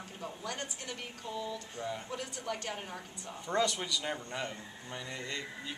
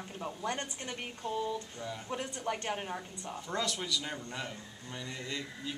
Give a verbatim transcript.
talking about when it's going to be cold. Right. What is it like down in Arkansas? For us, we just never know. I mean, it, it, you